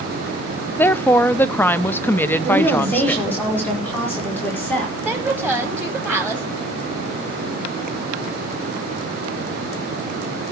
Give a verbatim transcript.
Therefore, the crime was committed the by Johnston. The realization was almost impossible to accept. Then return to the palace.